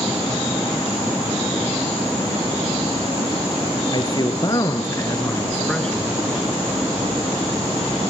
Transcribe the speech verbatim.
I feel bound to add my expression.